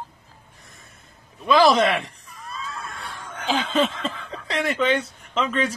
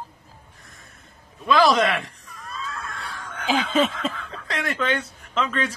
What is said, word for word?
Well then. Anyways, I'm Grades.